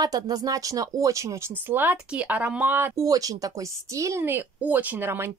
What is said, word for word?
Однозначно очень-очень сладкий, аромат очень такой стильный, очень романтичный.